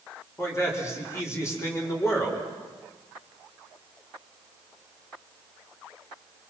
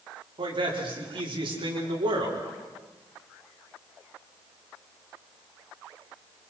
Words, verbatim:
Why, that is the easiest thing in the world.